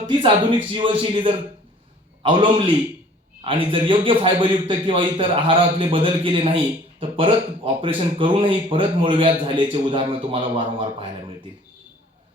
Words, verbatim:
तीच आधुनिक जीवनशैली जर अवलंबली आणि जर योग्य फायबरयुक्त किंवा इतर आहारातले बदल केले नाही तर परत ऑपरेशन करूनही परत मूळव्याध झाल्याचे उदाहरणं तुम्हाला वारंवार पाहायला मिळतील.